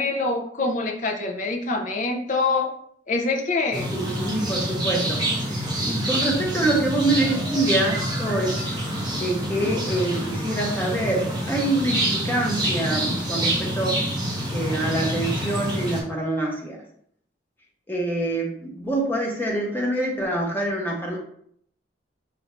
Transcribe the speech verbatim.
Pero como le cayó el medicamento, ¿es el qué? Sí, por supuesto. Con respecto a lo que vos me decías hoy, de que eh, quisiera saber, hay una implicancia con respecto eh, a la atención en las farmacias. Eh, vos podés ser enfermera y trabajar en una farmacia